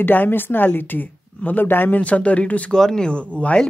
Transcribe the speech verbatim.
डाइमेन्सनालिटी मतलब डाइमेन्सन त रिड्युस गर्ने हो, व्हाइल